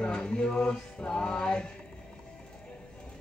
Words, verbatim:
On your side.